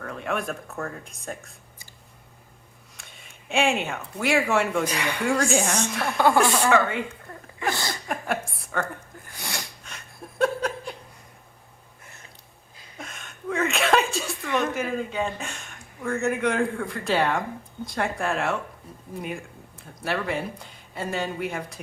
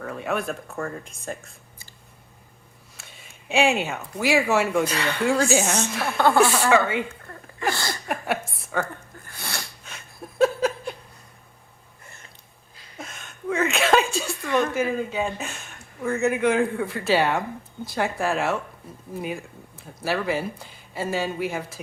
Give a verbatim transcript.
early. I was up at quarter to six. Anyhow, we are going to go do the Hoover Dam. Sorry. I'm sorry. We're I just about did it again. We're going to go to Hoover Dam and check that out. Never been. And then we have to